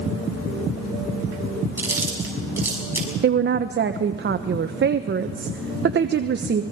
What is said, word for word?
They were not exactly popular favorites, but they did receive